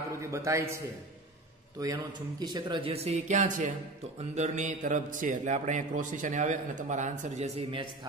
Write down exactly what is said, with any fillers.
આકૃતિ બતાવી છે તો એનું ચુંબકી ક્ષેત્ર જે છે એ ક્યાં છે તો અંદરની તરફ છે એટલે આપણે અહીંયા ક્રોસ નિશાની આવે અને તમારા આન્સર જે છે એ મેચ થાય.